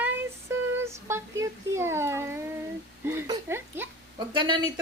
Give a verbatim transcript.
Ay, sus, pa-cute yan. Huwag ka na nito.